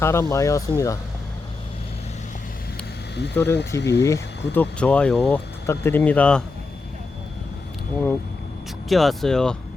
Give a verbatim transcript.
사람 많이 왔습니다. 이도령티비 구독 좋아요 부탁드립니다. 오늘 춥게 왔어요.